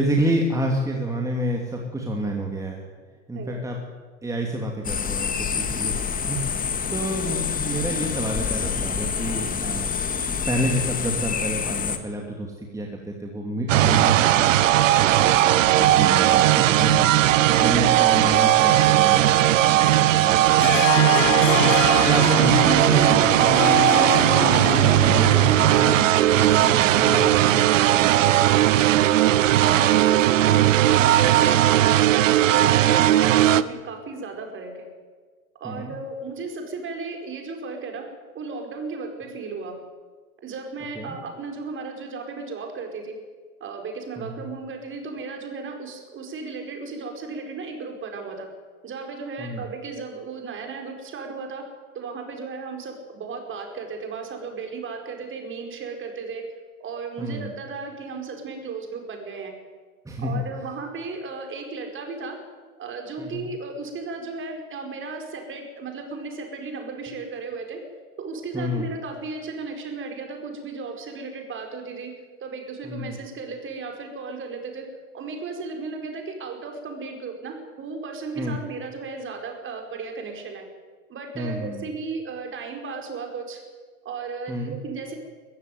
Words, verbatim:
Basically आज के ज़माने में सब कुछ ऑनलाइन हो गया है। इनफैक्ट आप एआई से बातें करते हैं कुछ चीज़ें। तो मेरा ये सवाल है पहला सवाल है कि अ, पहले जैसे दस साल पहले पाँच साल पहले आप जो दोस्ती किया करते थे वो मीट काफ़ी ज़्यादा फ़र्क है। हुँ, और मुझे सबसे पहले ये जो फ़र्क है ना, वो लॉकडाउन के वक़्त पे फ़ील हुआ। जब मैं ओके। अ, अपना जो हमारा जो जहाँ पे मैं जॉब करती थी, अ, बिकॉज़ मैं हुँ, वर्क फ्रॉम हुँ। होम करती थी, तो मेरा जो है ना उस उससे रिलेटेड उसी जॉब से रिलेटेड ना एक ग्रुप बना हुआ था। जहाँ पे जो है हुँ, अ, हुँ। बिकॉज़ जब वो नया-नया ग्रुप स्टार्ट हुआ था, तो वहाँ पे जो है हम सब बहुत बात करते थे। वहाँ सब लोग डेली बात करते थे, मीम शेयर करते थे और मुझे लगता था कि हम सच में क्लोज़ ग्रुप बन गए हैं। और वहाँ पे अ, एक लड़का भी था, अ, जो कि हुँ, अ, उसके साथ जो है अ, मेरा सेपरेट मतलब हमने सेपरेटली नंबर भी शेयर करे हुए थे। तो उसके हुँ, साथ हुँ। मेरा काफ़ी अच्छा कनेक्शन बैठ गया था, कुछ भी जॉब से रिलेटेड बात होती थी, तो अब एक-दूसरे हुँ, को हुँ। मैसेज कर लेते या फिर कॉल कर लेते थे। और मेरे को ऐसा लगने लग गया था कि आउट ऑफ कंप्लीट ग्रुप ना, वो पर्सन के साथ हुँ, मेरा जो है ज़्यादा अ, बढ़िया कनेक्शन है। बट हुँ, हुँ, जैसे हुँ। ही अ, टाइम पास हुआ कुछ और अ, हुँ। लेकिन जैसे